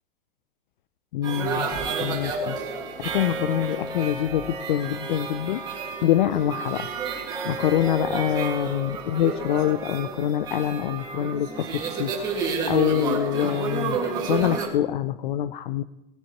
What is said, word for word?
على فكرة المكرونة دي أكلة لذيذة جدا جدا جدا بجميع أنواعها بقى. مكرونة بقى اللي هي شرايط، أو مكرونة القلم، أو مكرونة اللي بتاكل، أو مكرونة مسلوقة، مكرونة محمرة.